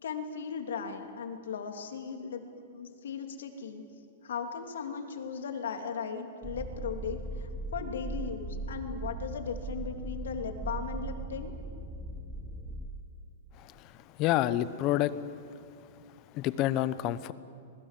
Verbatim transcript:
can feel dry and glossy, lip feel sticky. How can someone choose the li- right lip product for daily use? And what is the difference between the lip balm and lip tint? Yeah, lip product depend on comfort